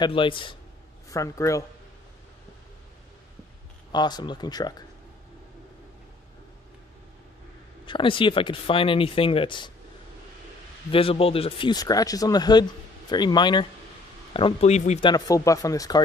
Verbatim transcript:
headlights, front grille. Awesome looking truck. Trying to see if I could find anything that's visible. There's a few scratches on the hood, very minor. I don't believe we've done a full buff on this car